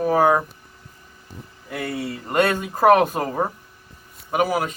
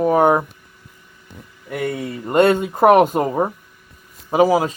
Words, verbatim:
for a Leslie crossover, but I want to